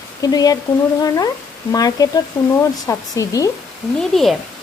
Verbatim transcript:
কিন্তু ইয়াত কোনো ধৰণৰ মাৰ্কেটত কোনো সাবসিডি নিদিয়ে